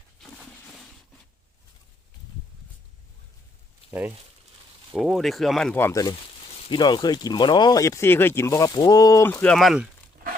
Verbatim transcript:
ไหนโอ้ได้เครือมันพร้อมตัวนี้พี่น้องเคยกินบ่เนาะเอฟซีเคยกินบ่ครับผมเครือมัน